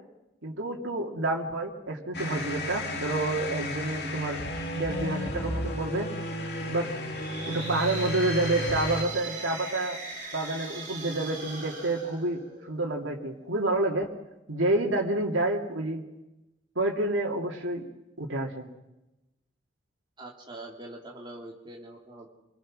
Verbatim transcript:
কিন্তু একটু দাম হয়, এক্সপেন্সিভ হয় টিকিটটা। ধরো একদিনে তোমার দেড় দুই হাজার টাকার মতো পড়বে। বাট ওটা পাহাড়ের মধ্যে দিয়ে যাবে, চা বাগাতে চা পাতা বাগানের উপর দিয়ে যাবে, তুমি দেখতে খুবই সুন্দর লাগবে আর কি, খুবই ভালো লাগে। যেই দার্জিলিং যায় ওই টয় ট্রেনে অবশ্যই উঠে আসে। আচ্ছা, গেলে তাহলে ওই ট্রেনে ওঠা হবে।